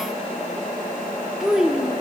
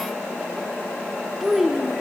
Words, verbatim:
Uy.